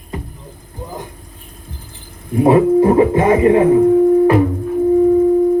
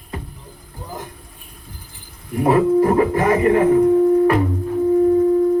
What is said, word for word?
మత్తుకు తాగినను